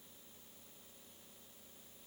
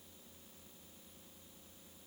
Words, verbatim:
(no speech)